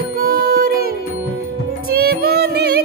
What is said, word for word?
করে জীবনে